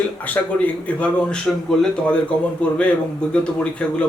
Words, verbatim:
আশা করি এভাবে অনুশীলন করলে তোমাদের কমন পড়বে এবং বিগত পরীক্ষাগুলো